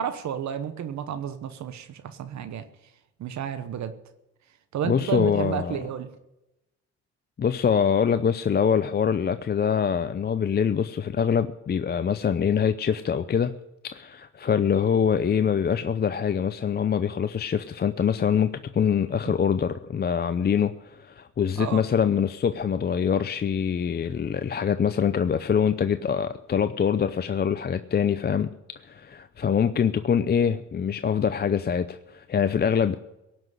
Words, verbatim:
اعرفش والله، ممكن المطعم ده ذات نفسه مش مش احسن حاجه يعني. مش عارف بجد. طب انت بص طيب بتحب اكل ايه؟ هو قول لي. بص اقول لك بس الاول حوار الاكل ده، ان هو بالليل بص في الاغلب بيبقى مثلا ايه نهايه شيفت او كده. فاللي هو ايه ما بيبقاش افضل حاجه، مثلا ان هما بيخلصوا الشيفت فانت مثلا ممكن تكون اخر اوردر ما عاملينه، والزيت اه. مثلا من الصبح ما اتغيرش، ال- الحاجات مثلا كانوا بيقفلوا وانت جيت آه، طلبت اوردر فشغلوا الحاجات تاني، فاهم؟ فممكن تكون ايه مش افضل حاجه ساعتها، يعني في الاغلب